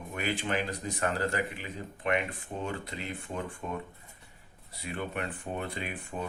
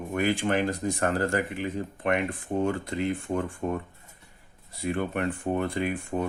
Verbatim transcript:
OH માઇનસની સાંદ્રતા કેટલી છે? Point four three four four zero point four three four